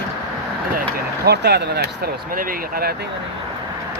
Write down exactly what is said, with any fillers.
Mana ekan, tortadi mana shu tros. Mana bu yerga qarating, mana.